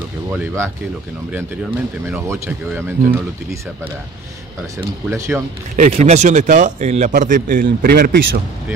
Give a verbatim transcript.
Lo que es vóley, básquet, lo que nombré anteriormente, menos bocha, que obviamente mm. no lo utiliza para, para hacer musculación. ¿El gimnasio donde estaba? En la parte, en el primer piso.